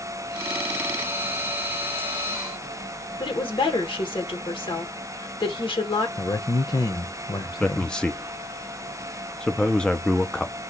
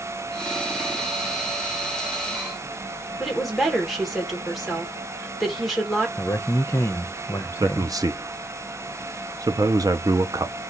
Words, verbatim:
But it was better, she said to herself, that he should lock... I reckon you can, laughed Let me see. Suppose I brew a cup